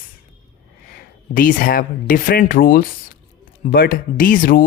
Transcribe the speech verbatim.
These have different rules, but these rules